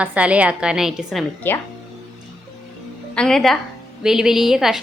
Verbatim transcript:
മസാലയാക്കാനായിട്ട് ശ്രമിക്കുക. അങ്ങനെ ഇതാ വലിയ വലിയ കഷ്ണം